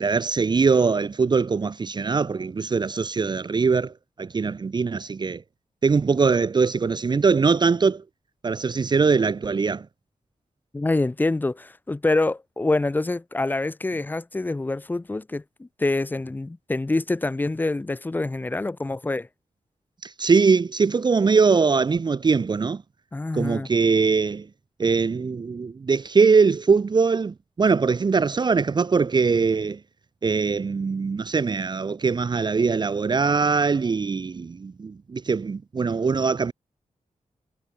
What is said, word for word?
de haber seguido el fútbol como aficionado, porque incluso era socio de River aquí en Argentina, así que tengo un poco de todo ese conocimiento, no tanto, para ser sincero, de la actualidad. Ay, entiendo. Pues, Pero bueno, entonces a la vez que dejaste de jugar fútbol, ¿que te desentendiste también del, del fútbol en general o cómo fue? Sí, sí, fue como medio al mismo tiempo, ¿no? Como Ajá, que eh, dejé el fútbol, bueno, por distintas razones, capaz porque, eh, no sé, me aboqué más a la vida laboral y, viste, bueno, uno va cambiando